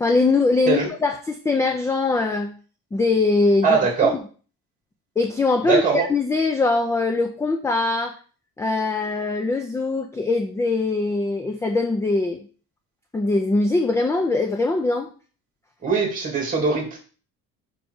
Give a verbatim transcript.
Enfin, les, nou- les nouveaux Quel- artistes émergents euh, des, Ah, du d'accord. et qui ont un peu D'accord. modernisé, genre euh, le compas, euh, le zouk, et, des, et ça donne des, des musiques vraiment, vraiment bien. Oui, et puis c'est des sonorites.